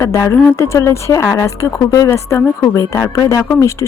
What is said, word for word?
দারুণ হতে চলেছে। আর আজকে খুবই ব্যস্ত আমি, খুবই। তারপরে দেখো মিষ্টু